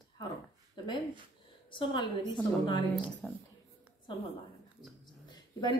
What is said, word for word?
حرام. تمام. صلوا على النبي صلى الله عليه وسلم. صلى الله عليه وسلم. يبقى